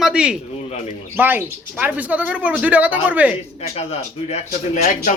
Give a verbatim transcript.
মাদি ভাই per piece কত করে পড়বে? দুইটা কত পড়বে? এক হাজার দুইটা একসাথে একদম